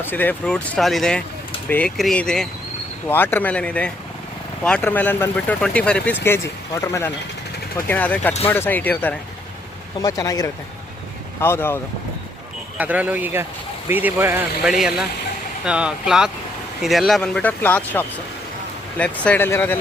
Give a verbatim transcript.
ಇದೆ, fruit stall ಇದೆ, ಬೇಕ್ರಿ ಇದೆ, ವಾಟರ್ ಮೆಲನ್ ಇದೆ. ವಾಟರ್ ಮೆಲನ್ ಬಂದುಬಿಟ್ಟು twenty five rupees K G water melon. ಓಕೆನಾ, ಅದೇ ಕಟ್ ಮಾಡಿ ಸಹ ಇಟ್ಟಿರ್ತಾರೆ, ತುಂಬ ಚೆನ್ನಾಗಿರುತ್ತೆ. ಹೌದು ಹೌದು ಅದರಲ್ಲೂ ಈಗ ಬೀದಿ ಬಳಿ ಎಲ್ಲ ಕ್ಲಾತ್ ಇದೆಲ್ಲ ಬಂದುಬಿಟ್ಟು ಕ್ಲಾತ್ ಶಾಪ್ಸು. ಲೆಫ್ಟ್ ಸೈಡಲ್ಲಿರೋದೆಲ್ಲ